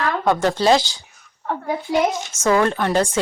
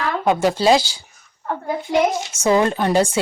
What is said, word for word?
of the flesh of the flesh sold under sin.